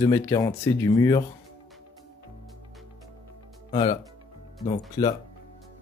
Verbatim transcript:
deux mètres quarante, c'est du mur. Voilà. Donc là,